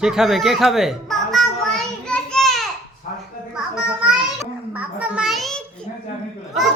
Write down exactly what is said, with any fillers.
কে খাবে কে খাবে বাবা মারি গেছে বাবা মারি বাবা মারি